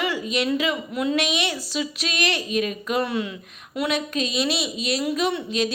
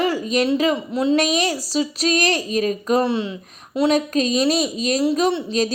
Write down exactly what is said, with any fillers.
என்று முன்னையே சுற்றியே இருக்கும். உனக்கு இனி எங்கும் எதி